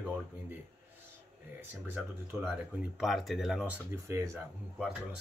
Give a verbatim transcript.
gol, quindi è sempre stato titolare, quindi parte della nostra difesa, un quarto della nostra